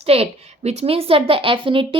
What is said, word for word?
state, which means that the affinity